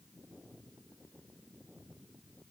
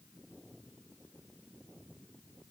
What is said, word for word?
(no speech)